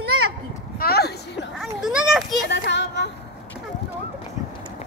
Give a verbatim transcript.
누나 잡기. 아 싫어. 아, 누나 잡기. 나 잡아봐.